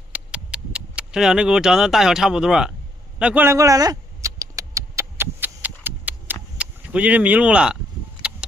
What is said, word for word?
这两只狗长得大小差不多。来，过来，过来，来。估计是迷路了。